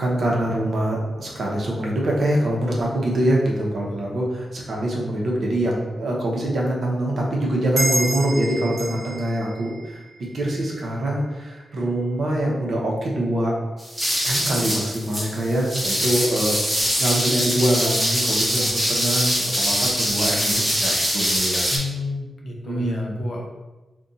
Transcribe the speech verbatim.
Kan karena rumah sekali seumur hidup ya, Kak, ya, kalau menurut aku gitu ya, gitu. Kalau menurut aku sekali seumur hidup jadi yang, eee, kalau bisa jangan tanggung-tanggung, tapi juga jangan muluk-muluk. Jadi kalau tengah-tengah yang aku pikir sih sekarang, rumah yang udah oke dua M kali maksimal ya, Kak, ya. Itu, eee, nggak lebih dari dua lah, nanti kalau bisa yang setengah atau apa tuh dua M itu bisa sepuluh miliar. Mmm, gitu ya, Mhm. gua